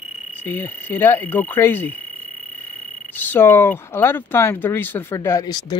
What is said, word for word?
See, see that? It go crazy. So a lot of times the reason for that is the